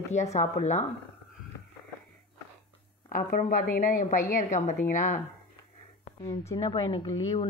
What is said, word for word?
ஹெல்த்தியாக சாப்பிட்லாம். அப்புறம் பார்த்தீங்கன்னா என் பையன் இருக்கான் பார்த்தீங்களா, என் சின்ன பையனுக்கு லீவு